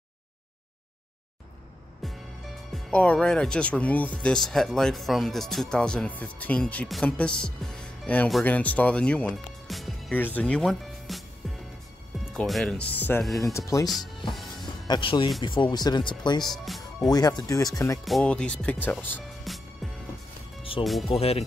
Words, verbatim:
Alright, I just removed this headlight from this two thousand fifteen Jeep Compass, and we're going to install the new one. Here's the new one. Go ahead and set it into place. Actually, before we set it into place, what we have to do is connect all these pigtails. So we'll go ahead and